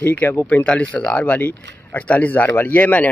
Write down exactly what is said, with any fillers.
ठीक है, वो पैंतालीस हज़ार वाली, अड़तालीस हज़ार वाली ये मैंने